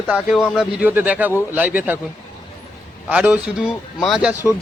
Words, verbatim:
তাকেও আমরা ভিডিওতে দেখাবো, লাইভে থাকুন। আরও শুধু মাছ আর সবজি